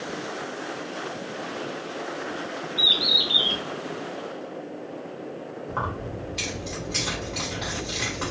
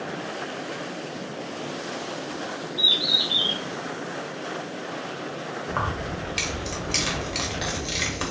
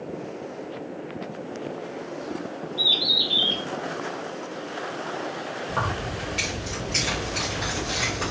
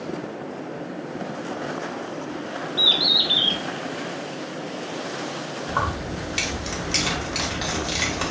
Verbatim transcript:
(no speech)